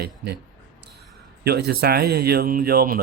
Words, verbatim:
នេះយក exercise យើងយក